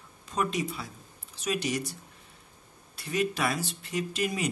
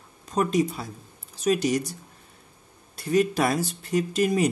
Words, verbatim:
forty-five. So it is three times fifteen minutes.